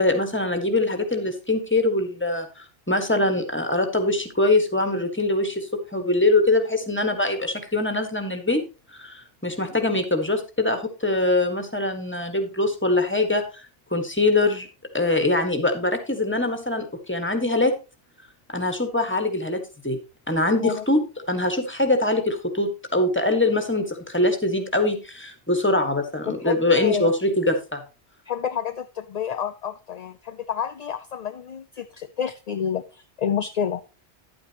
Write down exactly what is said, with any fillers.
مثلًا أجيب الحاجات الskin care وال مثلًا أ أرطّب وشي كويس وأعمل روتين لوشي الصبح وبالليل وكده، بحيث إن أنا بقى يبقى شكلي وأنا نازلة من البيت مش محتاجة makeup just كده أحط مثلًا lip gloss والّا حاجة، concealer آآ يعني ب باركّز إن أنا مثلًا أوكي أنا عندي هالات، أنا هاشوف بقى هاعالج الهالات إزاي، أنا عندي خطوط، أنا هاشوف حاجة تعالج الخطوط أو تقلل مثلًا تخ ما تخلّيهاش تزيد أوي بسرعة مثلًا، بما إن بتحبي بشرتي جافة. بتحبي الحاجات الطبية أك أكتر يعني، بتحبي تعالجي أحسن من إن أنتِ تخ تخفي ال المشكلة.